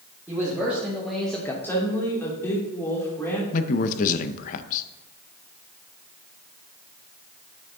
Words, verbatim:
He was versed in the ways of God. Suddenly, a big wolf ran. Might be worth visiting, perhaps.